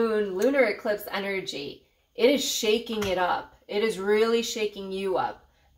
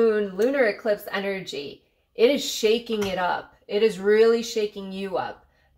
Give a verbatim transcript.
lunar eclipse energy. It is shaking it up. It is really shaking you up.